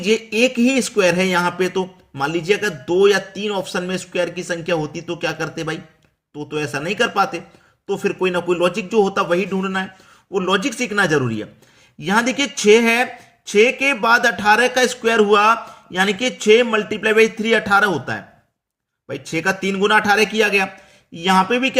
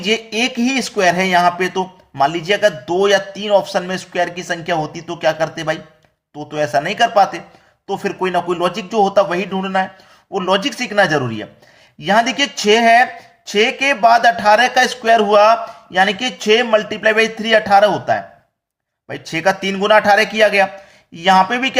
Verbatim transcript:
ये एक ही स्क्वायर है यहां पे, तो मान लीजिए अगर दो या तीन ऑप्शन में स्क्वायर की संख्या होती तो क्या करते भाई, तो तो ऐसा नहीं कर पाते। तो फिर कोई ना कोई लॉजिक जो होता वही ढूंढना है, वो लॉजिक सीखना जरूरी है। यहां देखिए छह है, छह के बाद अठारह का स्क्वायर हुआ, यानी कि छह मल्टीप्लाई बाई थ्री अठारह होता है भाई, छह का तीन गुना अठारह किया गया। यहां पे भी क्या